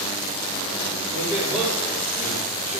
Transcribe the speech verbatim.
Bak.